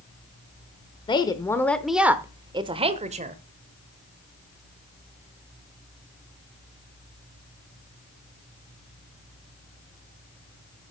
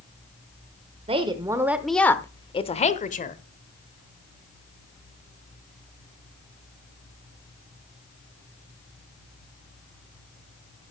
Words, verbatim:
They didn't want to let me up. It's a handkercher.